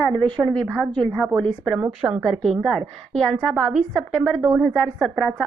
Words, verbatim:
अन्वेषण विभाग जिल्हा पोलीस प्रमुख शंकर केंगार यांचा बावीस सप्टेंबर दोन हजार सतराचा